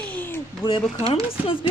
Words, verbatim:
Buraya bakar mısınız?